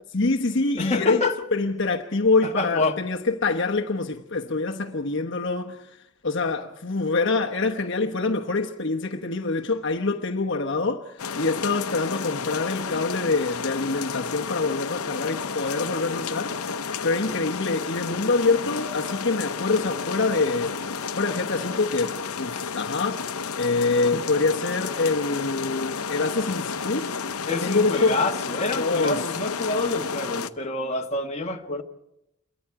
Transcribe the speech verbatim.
Sí, sí, sí, y era súper interactivo y para, Wow. tenías que tallarle como si estuvieras sacudiéndolo. O sea, fu, era, era genial y fue la mejor experiencia que he tenido. De hecho, ahí lo tengo guardado y he estado esperando a comprar el cable de, de alimentación para volverlo a cargar y poder volverlo a usar. Pero era increíble. Y de mundo abierto, así que me acuerdo, o sea, fuera de, fuera de G T A cinco que, pues, ajá, eh, podría ser el, el Assassin's Creed. Es También me un gustó. juegazo, era un juegazo. No he jugado los juegos, pero hasta donde yo me acuerdo.